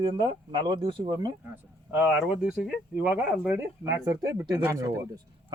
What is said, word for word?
ಇದರಿಂದ ನಲ್ವತ್ತು ದಿವಸಕ್ಕೆ ಒಮ್ಮೆ ಅರವತ್ತು ದಿವಸಕ್ಕೆ ಇವಾಗ ಆಲ್ರೆಡಿ ನಾಲ್ಕು ಸರ್ತಿ ಬಿಟ್ಟಿದ್ದೀರಿ ನೀವು.